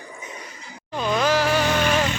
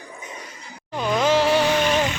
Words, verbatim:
Oh.